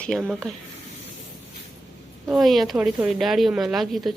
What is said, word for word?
થી આમાં કાંઈ તો અહીંયા થોડી થોડી ડાળીઓમાં લાગી તો